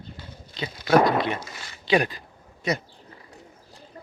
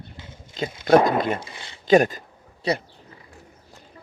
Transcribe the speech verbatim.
Gel bıraktım buraya. Gel hadi. Gel.